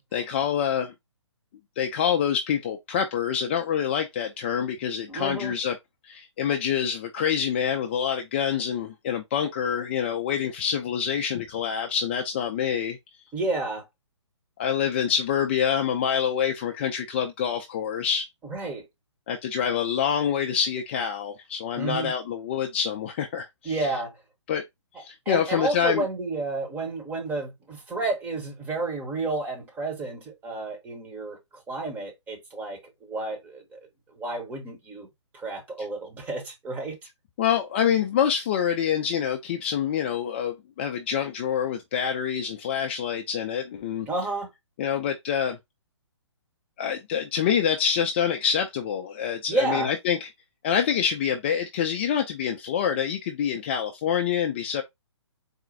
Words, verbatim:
They call uh, they call those people preppers. I don't really like that term because it Mhm. conjures up images of a crazy man with a lot of guns and in a bunker, you know, waiting for civilization to collapse, and that's not me. Yeah. I live in suburbia. I'm a mile away from a country club golf course. Right. I have to drive a long way to see a cow, so I'm not Mhm. out in the woods somewhere. Yeah. But you know, And and from the also time when the uh, when when the threat is very real and present uh, in your climate, it's like what? Why wouldn't you prep a little bit, right? Well, I mean, most Floridians, you know, keep some, you know, uh, have a junk drawer with batteries and flashlights in it, and Uh huh. you know, but uh, I, t- to me, that's just unacceptable. It's, I mean, Yeah. I think, and I think it should be a bit because you don't have to be in Florida. You could be in California and be so,